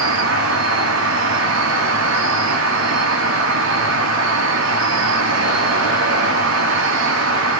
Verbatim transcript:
(no speech)